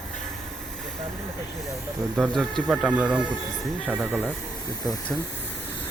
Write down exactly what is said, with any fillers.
তো দরজার চিপাটা আমরা রং করতেছি সাদা কালার, দেখতে পাচ্ছেন।